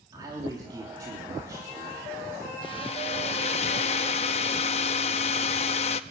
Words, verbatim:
I always give too much.